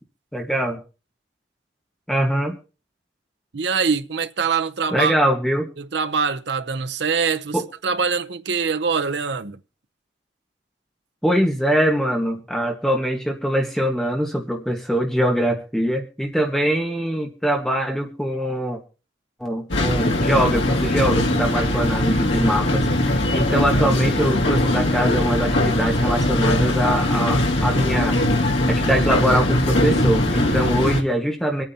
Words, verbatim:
Legal. Aham. E aí, como é que tá lá no trabalho? Legal, viu? O trabalho tá dando certo? Você tá Po- trabalhando com o que agora, Leandro? Pois é, mano. Atualmente eu estou lecionando, sou professor de geografia e também trabalho com, com, com geógrafo, sou geógrafo, trabalho com análise de mapas. Então, atualmente, eu trouxe para casa umas atividades relacionadas à, à, à minha atividade laboral como professor. Então, hoje é justamente